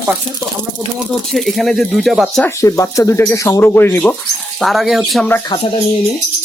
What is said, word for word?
পাচ্ছেন। তো আমরা প্রথমত হচ্ছে এখানে যে দুইটা বাচ্চা, সেই বাচ্চা দুইটাকে সংগ্রহ করে নিব। তার আগে হচ্ছে আমরা খাঁচাটা নিয়ে নিই।